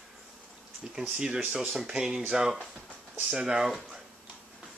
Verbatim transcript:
You can see there's still some paintings out, set out.